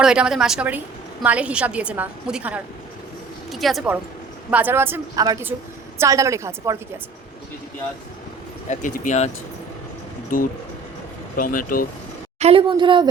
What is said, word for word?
এটা আমাদের মাসকাবারি মালের হিসাব দিয়েছে মা মুদিখানার। কী কী আছে পড়ো, বাজারও আছে আবার কিছু চাল ডালও লেখা আছে, পড়ো কী কী আছে। দু কেজি পেঁয়াজ, এক কেজি পেঁয়াজ, দুধ, টমেটো। হ্যালো বন্ধুরা,